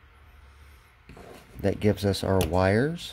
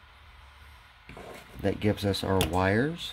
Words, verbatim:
That gives us our wires.